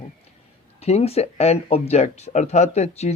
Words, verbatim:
things and objects अर्थात चीज